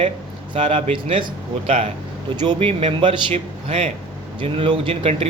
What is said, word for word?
सारा बिजनेस होता है। तो जो भी मेंबरशिप हैं, जिन लोग जिन कंट्री